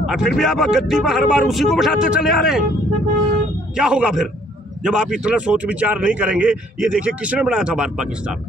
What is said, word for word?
और फिर भी आप गद्दी पर हर बार उसी को बैठाते चले आ रहे हैं। क्या होगा फिर जब आप इतना सोच विचार नहीं करेंगे? ये देखिए किसने बनाया था भारत पाकिस्तान।